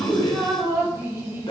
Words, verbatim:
(no speech)